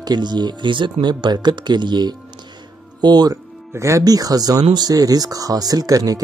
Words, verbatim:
के लिए, रिज़्क में बरकत के लिए और गैबी खजानों से रिज़्क हासिल करने के